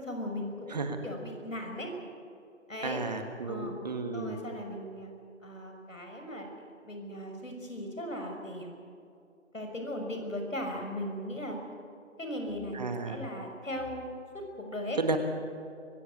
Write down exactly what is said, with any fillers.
Xong rồi mình cũng, kiểu, bị nản ấy. Ấy, À, ờ, đúng, ừm, xong rồi ừm. sau này mình, ờ, ờ, cái mà mình, ờ, duy trì chắc là về cái tính ổn định với cả mình nghĩ là cái ngành nghề này nó sẽ À. là theo suốt cuộc đời Suốt ấy. đời.